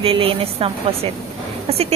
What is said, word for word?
Lilinis ng pusit. Kasi